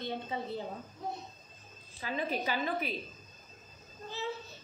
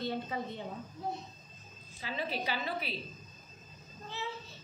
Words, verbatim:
ఎంటకలు గీయవా? కన్నుకి కన్నుకి